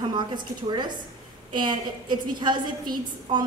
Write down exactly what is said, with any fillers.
Haemachus cutortus, and it's because it feeds on